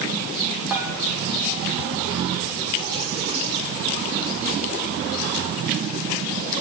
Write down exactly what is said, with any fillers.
(no speech)